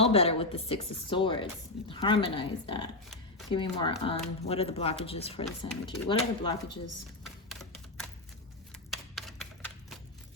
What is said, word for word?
better with the Six of Swords. Harmonize that. Give me more on what are the blockages for this energy? What are the blockages?